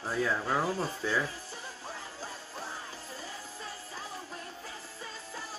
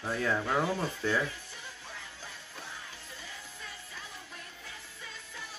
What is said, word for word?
Uh, yeah, we're almost there.